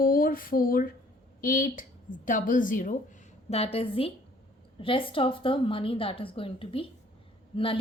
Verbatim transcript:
four four eight zero zero. That is the rest of the money that is going to be nullified.